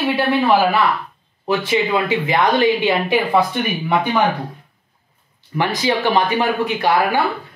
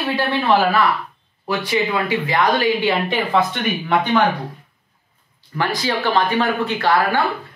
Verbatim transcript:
Vitamin వలన వచ్చేటువంటి వ్యాధులు ఏంటి అంటే ఫస్ట్ది మతిమరుపు. మనిషి యొక్క మతిమరుపుకి కారణం